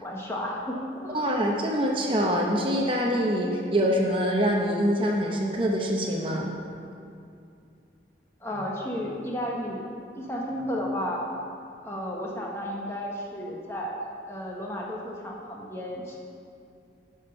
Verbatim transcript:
玩耍。哇，这么巧！你去意大利有什么让你印象很深刻的事情吗？呃，去意大利印象深刻的话，呃，我想那应该是在呃罗马斗兽场旁边。